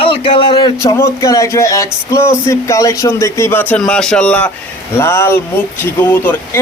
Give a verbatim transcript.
লাল কালারের চমৎকার একটা এক্সক্লুসিভ কালেকশন দেখতেই পাচ্ছেন মাশাআল্লাহ লাল মুখী কবুতর।